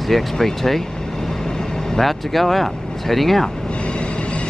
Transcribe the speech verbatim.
The X V T about to go out. It's heading out.